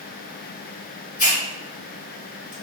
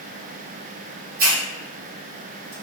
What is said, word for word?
(no speech)